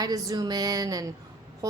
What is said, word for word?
try to zoom in and hold